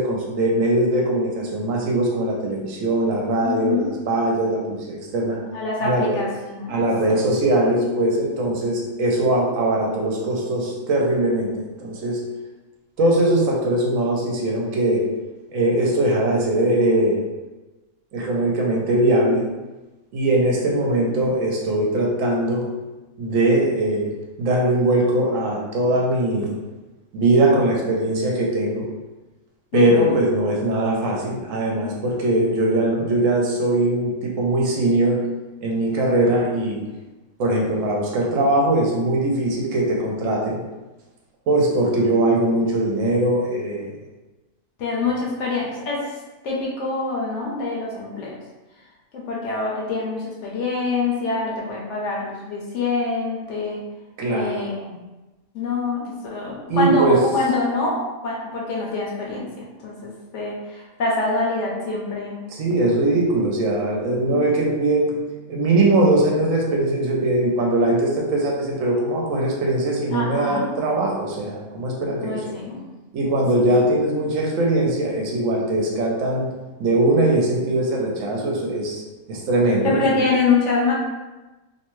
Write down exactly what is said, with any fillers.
de medios de comunicación masivos como la televisión, la radio, las vallas, la publicidad externa, a las aplicaciones, a las redes sociales, pues entonces eso abarató los costos terriblemente. Entonces todos esos factores sumados hicieron que eh, esto dejara de ser eh, económicamente viable, y en este momento estoy tratando de eh, dar un vuelco a toda mi vida con la experiencia que tengo, pero pues no es nada fácil, además porque yo ya, yo ya soy un tipo muy senior en mi carrera y, por ejemplo, para buscar trabajo es muy difícil que te contraten, pues porque yo valgo mucho dinero. Eh... Tienes mucha experiencia, es típico, ¿no?, de los empleos, que porque ahora tienes mucha experiencia, no te pueden pagar lo suficiente. Claro. Eh, no, eso, cuando, pues, cuando no, porque no tienes experiencia, entonces eh, esa dualidad siempre. Sí, es ridículo, o sea, uno ve que bien, mínimo dos años de experiencia, eh, cuando la gente está empezando, dice, pero ¿cómo va a coger experiencia si no Ajá. me dan trabajo? O sea, ¿cómo esperan que eso? Sí. Y cuando ya tienes mucha experiencia, es igual, te descartan de una y ese sentido ese rechazo, eso es, es tremendo. Pero tienes mucha arma.